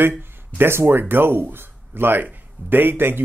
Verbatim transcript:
That's where it goes. Like, they think you